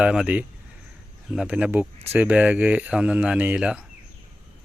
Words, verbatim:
മതി. എന്നാൽ പിന്നെ ബുക്സ് ബാഗ് അതൊന്നും നനയില്ല.